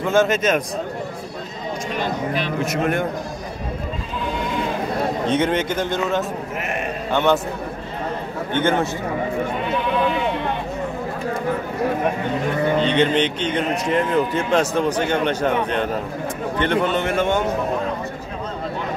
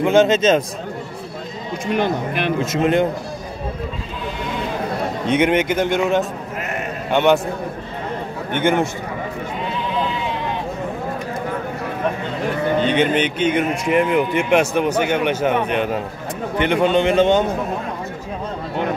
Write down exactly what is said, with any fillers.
Bunlar kaçacağız? üç milyon. üç milyon. yigirma ikkidan beri uğraşsın. Hammasi yigirma üç. yigirma ikki yigirma uch ga ham yo'q. Tepasida bo'lsa gaplashamiz yerdan. Telefon nomerlar bormi?